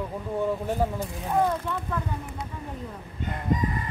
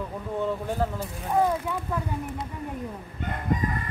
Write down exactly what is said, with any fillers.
கொண்டு போறக்குள்ள அங்க நினைக்கிறேன். ஓ சாப்பாடு தானே எல்லாம் தான் செய்யணும்.